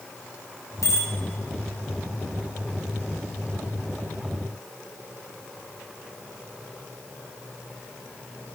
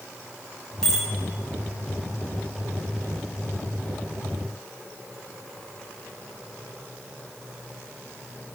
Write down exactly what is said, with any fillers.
(no speech)